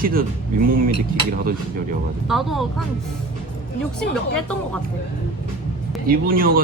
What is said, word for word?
치드 윗몸 일으키기를 하던 시절이어가지고 나도 한 육십 몇 개 했던 것 같아. 이분이어가지고